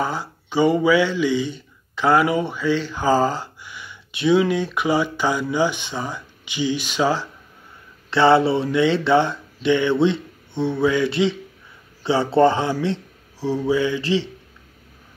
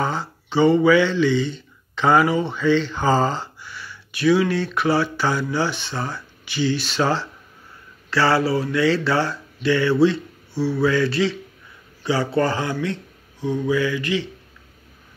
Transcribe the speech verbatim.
Goeli Kano Heha Juni Klatanasa Jisa Galoneda Dewi Uweji Gakwahami Uweji